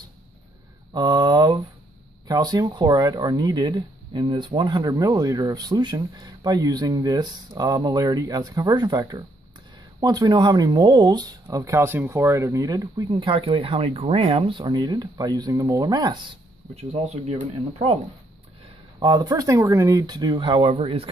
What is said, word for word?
of calcium chloride are needed in this one hundred milliliter of solution by using this uh, molarity as a conversion factor. Once we know how many moles of calcium chloride are needed, we can calculate how many grams are needed by using the molar mass, which is also given in the problem. Uh, the first thing we're going to need to do, however, is